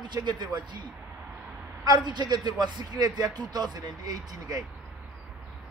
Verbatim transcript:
kuchengeterwa chii? Ari kuchengeterwa secret ya two thousand eighteen guy.